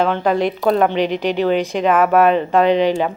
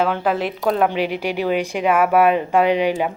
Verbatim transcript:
ঘন্টা লেট করলাম, ready teddy হয়ে এসে আবার দাঁড়িয়ে রইলাম।